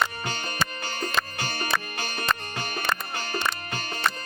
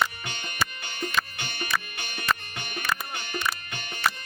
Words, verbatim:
(no speech)